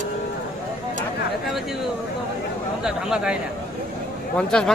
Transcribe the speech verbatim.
পঞ্চাশ